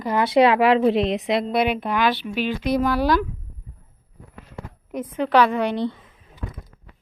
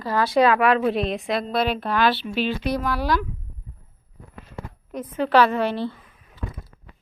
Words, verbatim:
ঘাসে আবার ভরে গেছে, একবারে ঘাস বিরতি মারলাম, কিছু কাজ হয়নি।